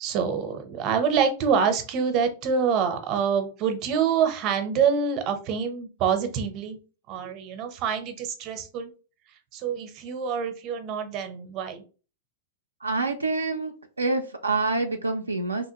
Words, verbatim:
So I would like to ask you that uh, uh, would you handle a fame positively or you know find it stressful? So if you or if you are not, then why? I think if I become famous,